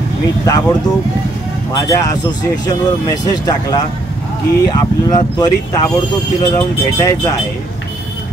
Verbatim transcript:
मी ताबडतोब माझ्या असोसिएशनवर मेसेज टाकला की आपल्याला त्वरित ताबडतोब तिला जाऊन भेटायचं आहे.